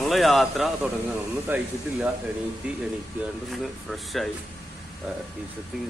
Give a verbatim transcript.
നമ്മളെ യാത്ര തുടങ്ങണം. ഒന്നും കഴിച്ചിട്ടില്ല. എണീറ്റ് എണീക്കാണ്ട് ഒന്ന് ഫ്രഷായി ടീഷർട്ട്